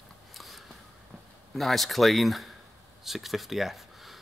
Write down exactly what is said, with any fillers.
Nice clean six fifty F.